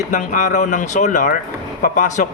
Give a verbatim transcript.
ng araw ng solar papasok